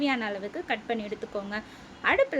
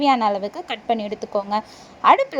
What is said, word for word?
தேவையான அளவுக்கு கட் பண்ணி எடுத்துக்கோங்க. அடுப்பில்